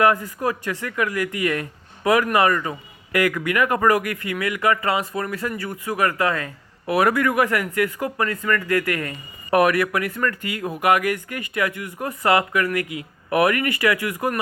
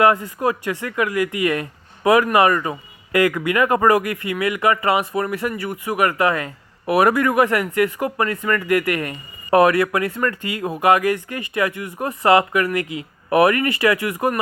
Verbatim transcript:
Class इसको अच्छे से कर लेती है। पर नारुतो एक बिना कपड़ों की फीमेल का ट्रांसफॉर्मेशन jutsu करता है और अबिरुका सेंसेई इसको पनिशमेंट देते हैं और ये पनिशमेंट थी होकागेस के स्टैचूज को साफ करने की और इन स्टैचूज को